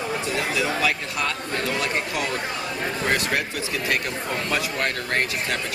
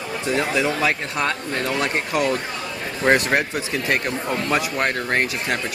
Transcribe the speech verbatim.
They don't, they don't like it hot and they don't like it cold, whereas redfoots can take a, a much wider range of temperature.